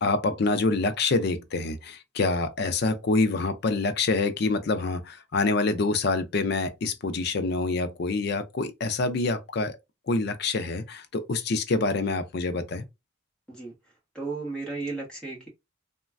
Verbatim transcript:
आप अपना जो लक्ष्य देखते हैं, क्या ऐसा कोई वहाँ पर लक्ष्य है कि मतलब हाँ, आने वाले दो साल पे मैं इस पोज़ीशन में हूँ या कोई या कोई ऐसा भी आपका कोई लक्ष्य है, तो उस चीज़ के बारे में आप मुझे बताएँ? जी, तो मेरा ये लक्ष्य है कि